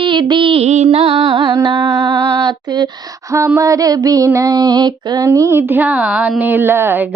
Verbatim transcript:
दीनानाथ हमर बिनय कनि ध्यान लगा।